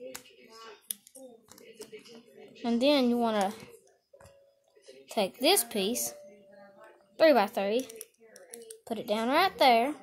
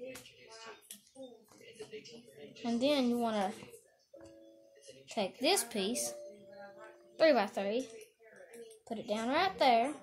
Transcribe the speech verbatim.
And then you want to take this piece, three by three, put it down right there.